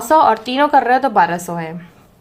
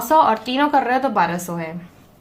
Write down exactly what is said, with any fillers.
सौ और तीनों कर रहे हो तो बारह सौ है।